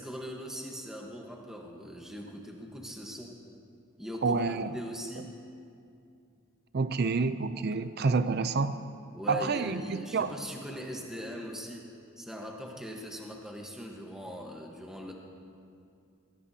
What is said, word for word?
Corleone aussi, c'est un bon rappeur. J'ai écouté beaucoup de ses sons. Yoko Ouais, Honda aussi. ok, ok, très intéressant. Ouais, il y Après, a- une il- je question. sais pas si tu connais S D M aussi. C'est un rappeur qui avait fait son apparition durant, euh, durant